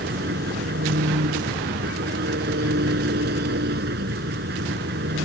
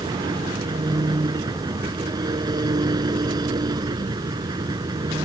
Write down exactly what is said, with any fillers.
(no speech)